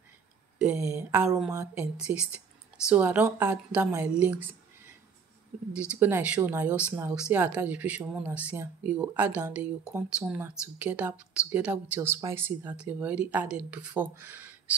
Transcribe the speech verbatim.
uh, aroma and taste. So I don't add that my links. This when I show now just now, see I attach the picture more and see. You go add and then you come turn that together together with your spices that you've already added before.